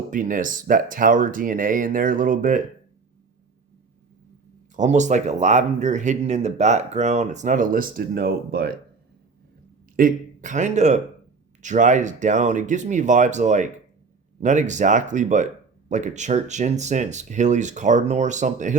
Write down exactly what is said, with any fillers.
pulpiness, that Tower D N A in there a little bit. Almost like a lavender hidden in the background. It's not a listed note, but it kind of dries down. It gives me vibes of like, not exactly, but like a church incense, Hilly's Cardinal or something.